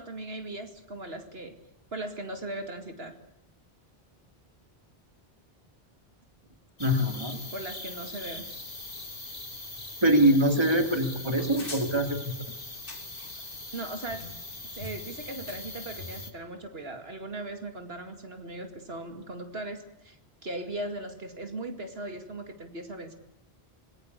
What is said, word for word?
también hay vías como las que, por las que no se debe transitar. Ajá. Por las que no se debe. Pero ¿y no se debe por eso? ¿Por otra circunstancia? No, o sea, se dice que se transita, pero que tienes que tener mucho cuidado. Alguna vez me contaron unos amigos que son conductores que hay vías de las que es, es muy pesado y es como que te empieza a vencer